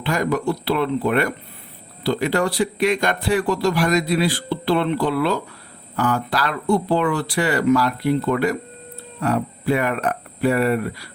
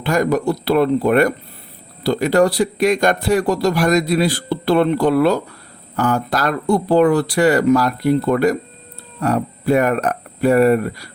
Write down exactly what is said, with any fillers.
উঠায় বা উত্তোলন করে। তো এটা হচ্ছে কে কার থেকে কত ভারী জিনিস উত্তোলন করলো তার উপর হচ্ছে মার্কিং করে প্লেয়ার প্লেয়ারের